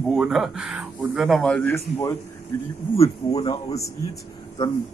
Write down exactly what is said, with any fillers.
wohne und wenn ihr mal lesen wollt, wie die Urit-Wohne aussieht, dann